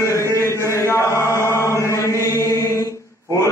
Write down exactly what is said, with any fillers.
Vidyamini